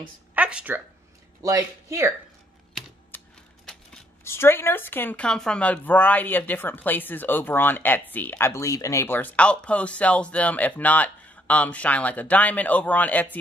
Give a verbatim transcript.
extra. Like here. Straighteners can come from a variety of different places over on Etsy. I believe Enablers Outpost sells them. If not, um, Shine Like a Diamond over on Etsy